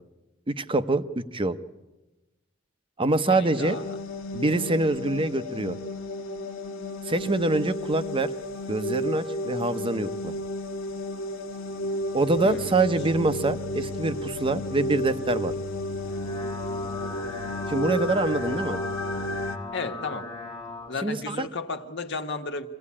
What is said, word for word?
Üç kapı, üç yol. Ama sadece biri seni özgürlüğe götürüyor. Seçmeden önce kulak ver, gözlerini aç ve hafızanı yokla. Odada sadece bir masa, eski bir pusula ve bir defter var. Şimdi buraya kadar anladın değil mi? Evet, tamam. Zaten Şimdi gözünü sana... kapattığında canlandırabilir.